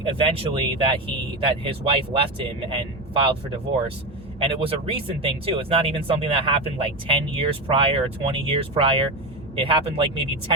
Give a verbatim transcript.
eventually that he that his wife left him and filed for divorce. And it was a recent thing, too. It's not even something that happened like ten years prior or twenty years prior. It happened like maybe ten